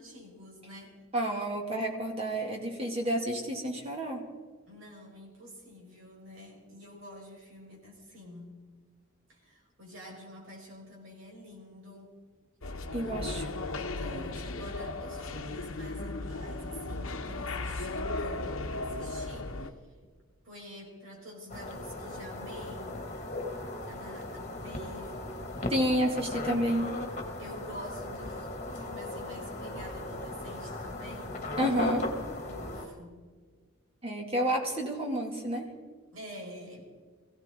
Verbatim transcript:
antigos, né? Ah, pra recordar é difícil de assistir sem chorar. Não, impossível, né? E eu gosto de filme assim. O Diário de uma Paixão também é lindo. Eu acho. É marcante. Agora, os filmes mais atuais, assim, que eu tenho assistido, que eu assisti, foi Pra Todos os Garotos que Já Amei, com a Lana Del Rey. Sim, assisti também. Eu gosto do, do filme assim, mais pegada adolescente também. Aham. É, que é o ápice do romance, né? É,